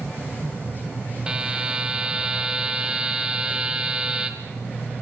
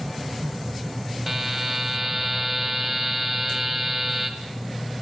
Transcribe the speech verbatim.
(no speech)